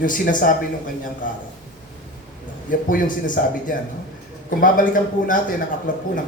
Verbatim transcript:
Yung sinasabi ng kanyang kaharap. Yan po yung sinasabi diyan. No? Kung babalikan po natin ang aklat po ng